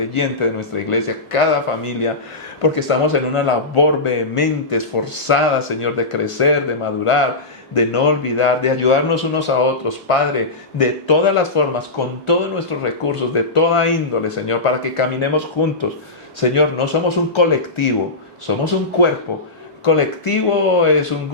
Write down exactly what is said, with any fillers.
creyente de nuestra iglesia, cada familia, porque estamos en una labor vehemente, esforzada, Señor, de crecer, de madurar, de no olvidar, de ayudarnos unos a otros, Padre, de todas las formas, con todos nuestros recursos, de toda índole, Señor, para que caminemos juntos. Señor, no somos un colectivo, somos un cuerpo. Colectivo es un